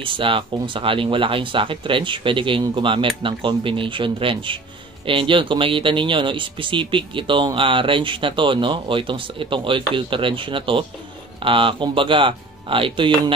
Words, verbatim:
Uh, kung sakaling wala kayong socket wrench, pwede kayong gumamit ng combination wrench. And yun, kung makikita ninyo, no, specific itong uh, wrench na to, no, o itong, itong oil filter wrench na to. Uh, kumbaga, uh, ito yung